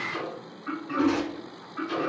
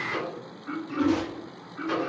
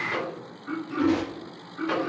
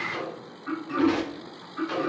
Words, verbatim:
(no speech)